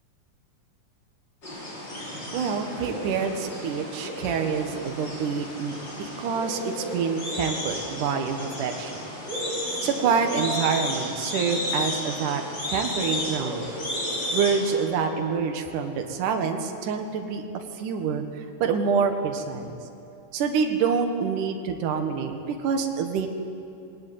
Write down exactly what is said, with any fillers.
Well, prepared speech carries the weight because it's been tempered by reflection. So quiet environment serve as that tempering ground. Words that emerge from that silence tend to be a fewer but more precise. So they don't need to dominate because they